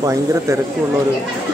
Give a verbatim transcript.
ഭയങ്കര തിരക്കുള്ളൊരു